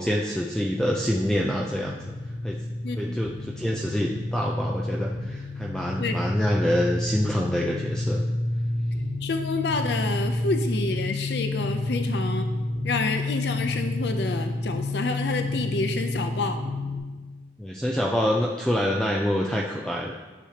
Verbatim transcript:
坚持自己的信念啊，这样子，会会就就坚持自己道吧，我觉得还蛮蛮让人心疼的一个角色。申公豹的父亲也是一个非常让人印象深刻的角色，还有他的弟弟申小豹。对，申小豹出来的那一幕太可爱了。